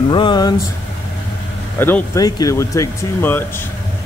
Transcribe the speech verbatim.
runs. I don't think it would take too much